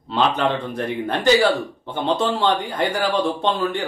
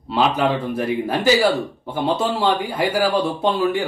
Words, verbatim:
మాట్లాడటం జరిగింది. అంతేకాదు ఒక మతోన్మాది హైదరాబాద్ ఉప్పల్ నుండి